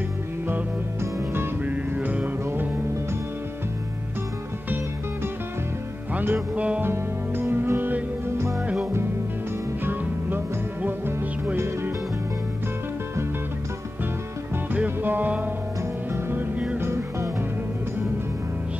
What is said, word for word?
Nothing to me at all. And if only my own true love was waiting, if I could hear her heart